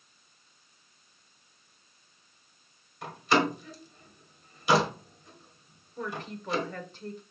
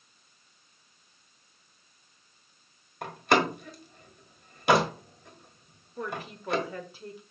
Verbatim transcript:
Four people had taken